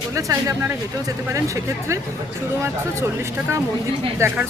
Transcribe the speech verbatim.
বলে চাইলে আপনারা হেঁটেও যেতে পারেন। সেক্ষেত্রে শুধুমাত্র চল্লিশ টাকা মন্দির দেখার